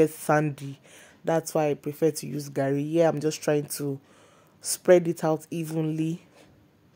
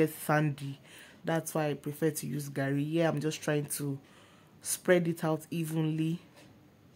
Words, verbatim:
sandy. That's why I prefer to use gari. Yeah, I'm just trying to spread it out evenly